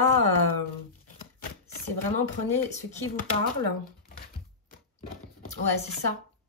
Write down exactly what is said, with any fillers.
Euh, c'est vraiment, prenez ce qui vous parle. Ouais, c'est ça.